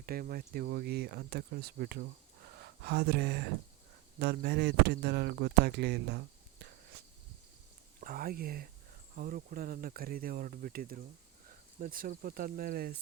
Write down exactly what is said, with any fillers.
Time ಆಯ್ತು ನೀವು ಹೋಗಿ ಅಂತ ಕಳಿಸ್ಬಿಟ್ರು. ಆದರೆ ನಾನು ಮೇಲೆ ಇದ್ದರಿಂದ ನನಗೆ ಗೊತ್ತಾಗಲೇ ಇಲ್ಲ. ಹಾಗೆ ಅವರು ಕೂಡ ನನ್ನ ಕರೀದೆ ಹೊರಟುಬಿಟ್ಟಿದ್ರು. ಮತ್ತು ಸ್ವಲ್ಪ ಹೊತ್ತಾದಮೇಲೆ